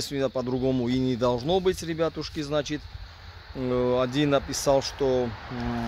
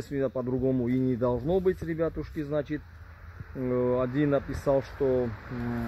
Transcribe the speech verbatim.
По-другому и не должно быть, ребятушки. Значит, один написал, что